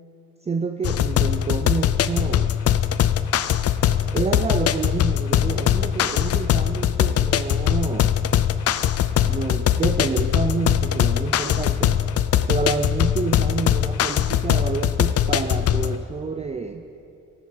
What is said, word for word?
siento que intentó mucho. Era raro que lo mismo, pero yo creo que él intentaba mucho no, no defender mucho, que era muy importante, pero a la vez no utilizaba ninguna política o algo así para poder sobre